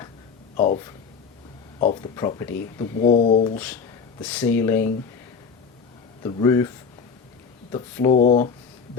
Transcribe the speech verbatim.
of, of the property. The walls, the ceiling, the roof, the floor,